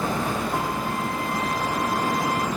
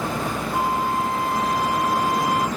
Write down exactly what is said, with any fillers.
(no speech)